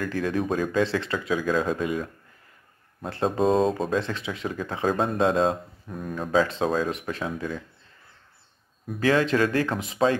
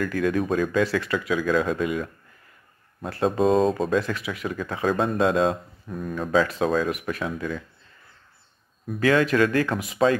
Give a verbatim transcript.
ټی دی پر بیسک سټرکچر کې راغلی ده مطلب په بیسک سټرکچر کې تقریبا دا د بیټس وایرس په شان دی بیا چې د دې کوم سپایک